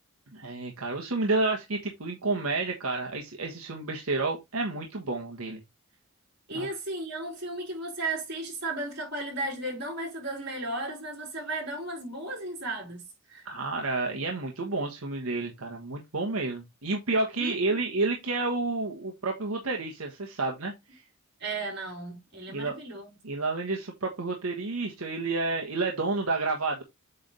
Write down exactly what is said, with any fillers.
É, cara, o filme dele, eu acho que, tipo, em comédia, cara, esse, esse filme besterol é muito bom dele. E Ah, assim, é um filme que você assiste sabendo que a qualidade dele não vai ser das melhores, mas você vai dar umas boas risadas. cara, e é muito bom esse filme dele, cara, muito bom mesmo. E o pior é que Hum? ele, ele que é o, o próprio roteirista, você sabe, né? É, não, ele é Ele, maravilhoso. ele, além de ser o próprio roteirista, ele é, ele é dono da gravadora.